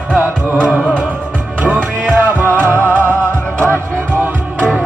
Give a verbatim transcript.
থাকো তুমি আমার পাশে।